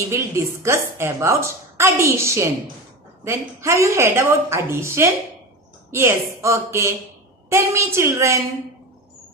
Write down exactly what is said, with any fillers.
we will discuss about addition. Then, have you heard about addition? Yes, okay. Tell me, children.